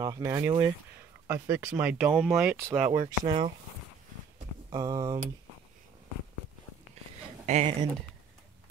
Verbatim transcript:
off manually. I fixed my dome light, so that works now. Um, and